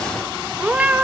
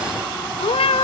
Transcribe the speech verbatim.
(no speech)